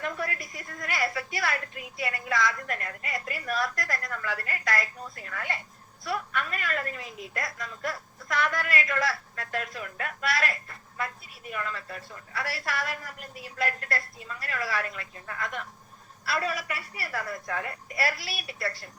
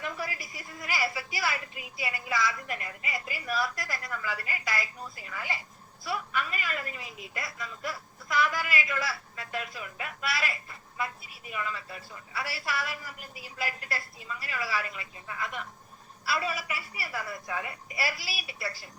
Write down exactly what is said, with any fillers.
നമുക്കൊരു ഡിസീസസിനെ എഫക്റ്റീവ് ആയിട്ട് ട്രീറ്റ് ചെയ്യണമെങ്കിൽ ആദ്യം തന്നെ അതിനെ എത്രയും നേരത്തെ തന്നെ നമ്മൾ അതിനെ ഡയഗ്നോസ് ചെയ്യണം അല്ലെ. സോ അങ്ങനെയുള്ളതിന് വേണ്ടിയിട്ട് നമുക്ക് സാധാരണയായിട്ടുള്ള മെത്തേഡ്സും ഉണ്ട്, വേറെ മറ്റു രീതിയിലുള്ള മെത്തേഡ്സും ഉണ്ട്. അതായത് സാധാരണ നമ്മൾ എന്ത് ചെയ്യും, ബ്ലഡ് ടെസ്റ്റ് ചെയ്യും, അങ്ങനെയുള്ള കാര്യങ്ങളൊക്കെ ഉണ്ട്. അത് അവിടെയുള്ള പ്രശ്നം എന്താണെന്ന് വെച്ചാൽ എർലി ഡിറ്റക്ഷൻ,